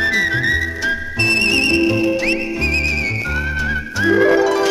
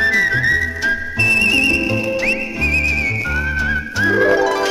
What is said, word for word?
(no speech)